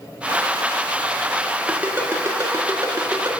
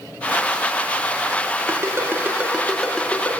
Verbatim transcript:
(no speech)